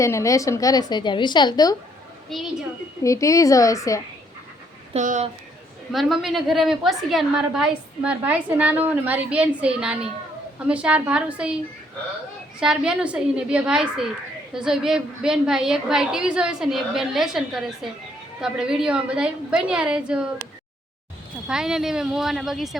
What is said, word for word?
એને લેસન કરે છે ત્યારે વિશાલ તું ટીવી જો એ ટીવી જોવે છે. તો મારી મમ્મીને ઘરે અમે પહોંચી ગયા ને મારા ભાઈ મારા ભાઈ છે નાનો ને મારી બેન છે એ નાની. અમે ચાર ભારું છે ચાર બેનું છે ને બે ભાઈ છે. તો જો બે બેન ભાઈ એક ભાઈ ટીવી જોવે છે ને એક બેન લેસન કરે છે. તો આપણે વિડીયોમાં બધા બન્યા રહેજો. ફાઇનલી અમે મોવાના બગીચે